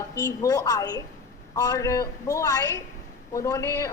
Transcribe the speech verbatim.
कि वो आए और वो आए, उन्होंने